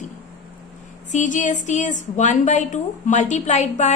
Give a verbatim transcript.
C G S T is one by two multiplied by